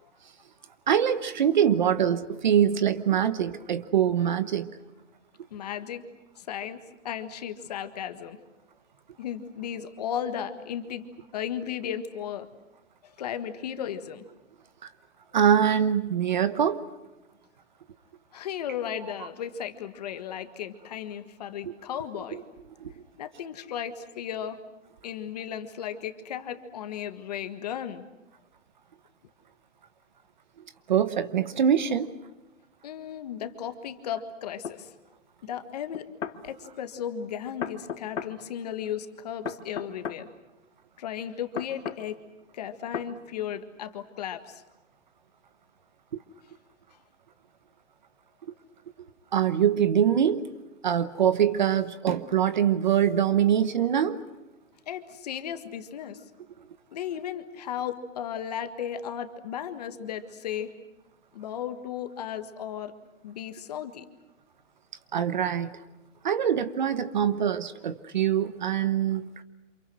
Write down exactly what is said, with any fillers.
I like shrinking bottles, feels like magic, echo magic. Magic, science, and sheer sarcasm. These all the integ- uh, ingredient for climate heroism. And Miracle? He'll ride the recycled rail like a tiny furry cowboy. Nothing strikes fear in villains like a cat on a ray gun. Perfect. Next mission. Mm, the coffee cup crisis. The evil espresso gang is scattering single use cups everywhere, trying to create a caffeine fueled apocalypse. Are you kidding me? Uh, coffee cups or plotting world domination now? It's serious business. They even have uh, latte art banners that say bow to us or be soggy. Alright. I will deploy the compost, a crew, and